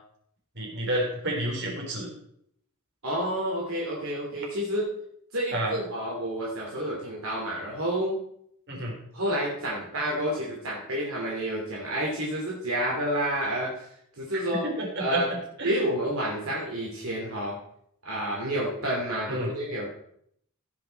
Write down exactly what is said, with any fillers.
你你的会流血不止哦，OK OK OK，其实这一个啊，哈、我我小时候有听到嘛，然后嗯哼，后来长大过后，其实长辈他们也有讲，哎，其实是假的啦，呃，只是说呃，因为我们晚上以前哈啊、没有灯嘛，对不嗯哼，对？没有